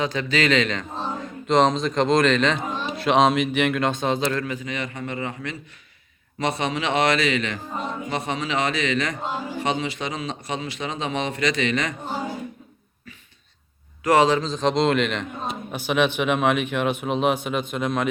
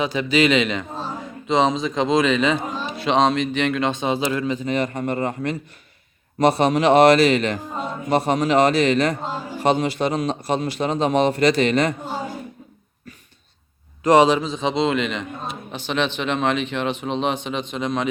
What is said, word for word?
tebdil eyle. Amin. Duamızı kabul eyle. Amin. Şu amin diyen günahsızlar hürmetine ya Erhamer Rahmin. Makamını âli eyle. Amin. Makamını âli eyle. Amin. Kalmışların kalmışların da mağfiret eyle. Amin. Dualarımızı kabul eyle. Esselatu selamu aleyke ya Resulallah. Esselatu selamu aleyke.